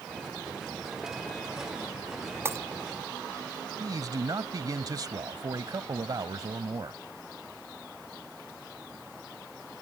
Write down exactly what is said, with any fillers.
Peas do not begin to swell for a couple of hours or more.